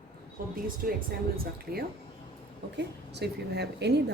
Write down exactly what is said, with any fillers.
Hope these two examples are clear. Okay, so if you have any